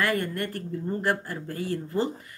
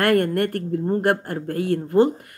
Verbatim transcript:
معايا الناتج بالموجب أربعين فولت.